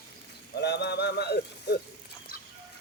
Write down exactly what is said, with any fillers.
มาละมามามาเออเออ